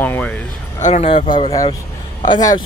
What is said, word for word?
long ways. I don't know if I would have, I'd have